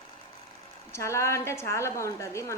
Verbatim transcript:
చాలా అంటే చాలా బాగుంటుంది. మన